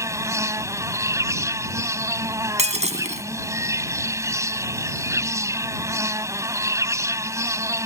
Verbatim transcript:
(no speech)